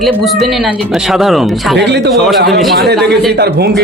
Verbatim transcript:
বুঝবেন না যে সাধারণ সবার সাথে মিশে তার ভঙ্গি